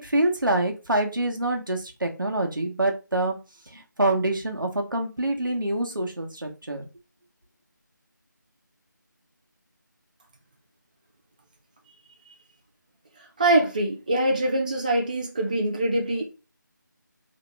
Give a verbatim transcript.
Feels like five G is not just technology but the foundation of a completely new social structure. I agree. A I driven societies could be incredibly